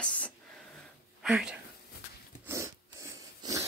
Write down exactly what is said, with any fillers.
Yes. All right.